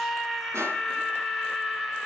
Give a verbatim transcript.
(no speech)